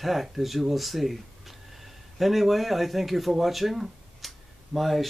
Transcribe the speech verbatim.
tact, as you will see. Anyway, I thank you for watching. My